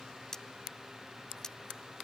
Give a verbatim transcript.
(no speech)